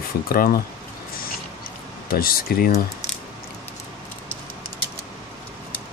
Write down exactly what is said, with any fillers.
экрана, тачскрина.